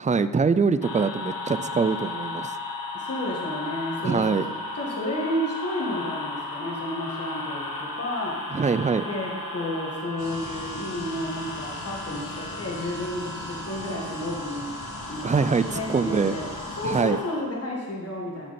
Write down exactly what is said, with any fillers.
はい、タイ料理とかだとめっちゃ使うと思います。そうでしょうね。それ、はい。じゃあそれに近いものなんですかね、そのマシュマロとか、はいはい。えっと、そういういいものをなんかパックにしちゃって、じゅうびょう、じゅっぷんぐらいそのオーブンにあのはいはい、突っ入れ込んで。て、そうはい。そうそう、で、はい、終了みたいな。